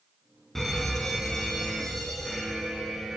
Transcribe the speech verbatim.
(no speech)